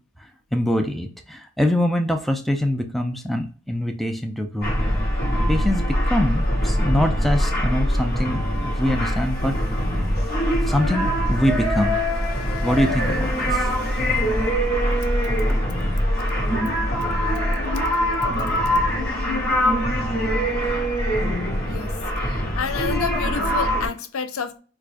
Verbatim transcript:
embody it. Every moment of frustration becomes an invitation to grow. Patience becomes not just you know something we understand, but something we become. What do you think about this? Yes. And another beautiful aspects of